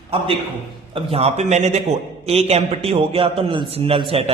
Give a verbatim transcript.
अब देखो, अब यहाँ पे मैंने देखो एक एम्प्टी हो गया तो नल नल सेट